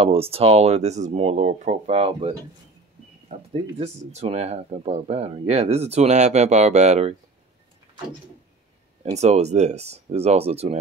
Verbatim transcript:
was taller. This is more lower profile, but I think this is a two and a half amp hour battery. Yeah, this is a two and a half amp hour battery. And so is this. This is also two and a half.